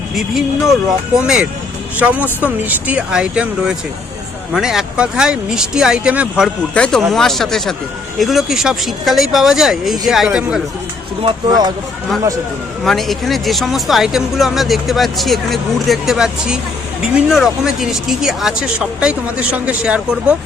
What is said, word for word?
বিভিন্ন রকমের সমস্ত মিষ্টি আইটেম রয়েছে, মানে এক কথায় মিষ্টি আইটেমে ভরপুর, তাই তো? মোয়ার সাথে সাথে এগুলো কি সব শীতকালেই পাওয়া যায় এই যে আইটেমগুলো? শুধুমাত্র মানে এখানে যে সমস্ত আইটেমগুলো আমরা দেখতে পাচ্ছি, এখানে গুড় দেখতে পাচ্ছি, বিভিন্ন রকমের জিনিস কি কি আছে সবটাই তোমাদের সঙ্গে শেয়ার করব।